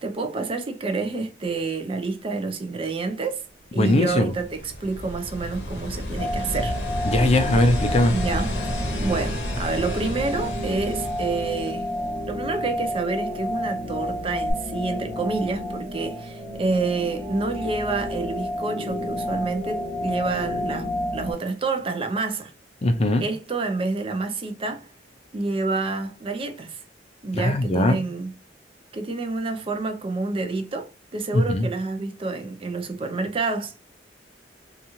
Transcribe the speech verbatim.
Te puedo pasar si querés este, la lista de los ingredientes y yo Buenísimo. ahorita te explico más o menos cómo se tiene que hacer. Ya, ya, a ver, explícame. Ya, bueno, a ver, lo primero es, eh, lo primero que hay que saber es que es una torta en sí, entre comillas, porque eh, no lleva el bizcocho que usualmente llevan las, las otras tortas, la masa. Ujú. Esto en vez de la masita lleva galletas, ya Ah, que ya. tienen, que tienen una forma como un dedito, que seguro que Ujú. las has visto en, en los supermercados.